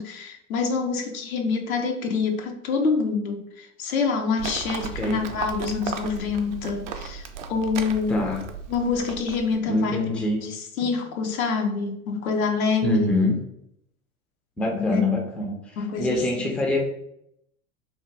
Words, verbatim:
mas uma música que remeta alegria pra todo mundo. Sei lá, um axé de Ok. carnaval dos anos noventa, ou Tá. uma música que remeta vibe de Entendi. de circo, sabe, uma coisa alegre. Uhum. Bacana, Né, bacana. uma E coisa a gente assim. faria